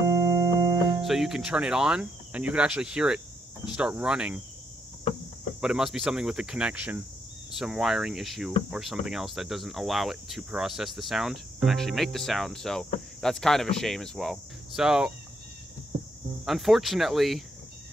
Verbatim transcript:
So you can turn it on, and you can actually hear it start running. But it must be something with the connection, some wiring issue, or something else that doesn't allow it to process the sound and actually make the sound. So that's kind of a shame as well. So unfortunately,